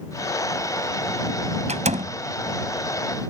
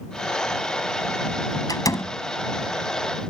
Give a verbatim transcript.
(no speech)